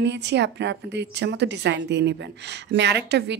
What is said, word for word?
নিয়েছি, আপনারা আপনাদের ইচ্ছা মতো ডিজাইন দিয়ে নেবেন। আমি আরেকটা ভিডিও